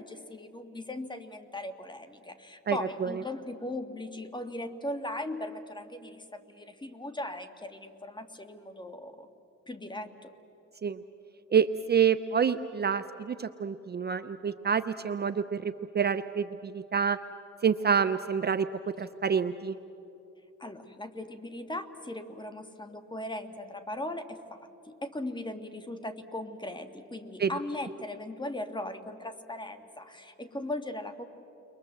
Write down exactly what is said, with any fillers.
gestire i dubbi senza alimentare polemiche. Hai Poi ragione. incontri pubblici o dirette online permettono anche di ristabilire fiducia e chiarire informazioni in modo più diretto. Sì. E se poi la sfiducia continua, in quei casi c'è un modo per recuperare credibilità senza, mhmm, sembrare poco trasparenti? Allora, la credibilità si recupera mostrando coerenza tra parole e fatti e condividendo i risultati concreti, quindi Vedi? ammettere eventuali errori con trasparenza e coinvolgere la